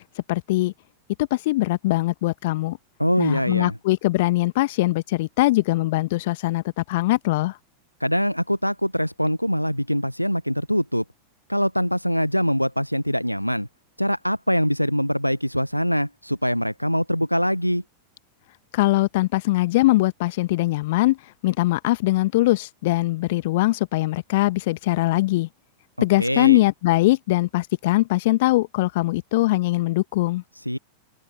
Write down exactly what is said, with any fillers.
Seperti, "Itu pasti berat banget buat kamu." Oh Nah, gitu. mengakui keberanian pasien bercerita juga membantu suasana tetap hangat loh. Kadang aku takut responku malah bikin pasien makin tertutup. Kalau tanpa sengaja membuat pasien tidak nyaman, cara apa yang bisa memperbaiki suasana supaya mereka mau terbuka lagi? Kalau tanpa sengaja membuat pasien tidak nyaman, minta maaf dengan tulus dan beri ruang supaya mereka bisa bicara lagi. Oke. Tegaskan niat baik dan pastikan pasien tahu kalau kamu itu hanya ingin mendukung.